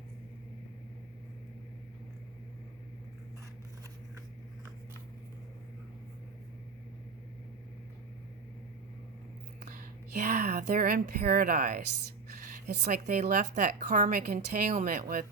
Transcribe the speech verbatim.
Yeah, they're in paradise. It's like they left that karmic entanglement with